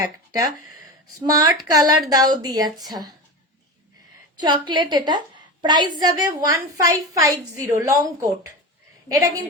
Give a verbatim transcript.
একটা smart colour দাও দি। আচ্ছা চকলেট, এটা প্রাইস যাবে one five five zero, long coat. এটা কিন্তু